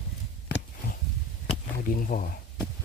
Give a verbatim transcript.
ดินพอ